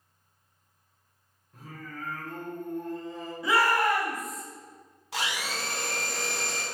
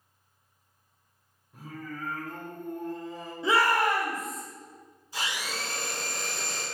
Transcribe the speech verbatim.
Lance!